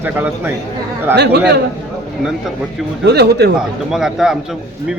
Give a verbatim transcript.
काळात नाही तर अकोल्यात नंतर पश्चिम होते होते तर मग आता आमचं मी